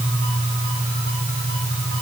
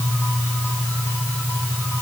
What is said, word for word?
(no speech)